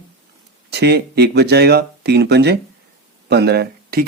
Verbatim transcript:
छः एक बच जाएगा, तीन पंजे पंद्रह। ठीक